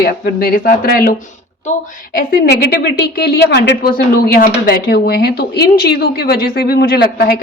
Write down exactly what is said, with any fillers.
या फिर मेरे साथ रह लो। तो ऐसे नेगेटिविटी के लिए हंड्रेड परसेंट लोग यहाँ पे बैठे हुए हैं। तो इन चीजों की वजह से भी मुझे लगता है